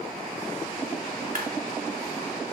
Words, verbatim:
(no speech)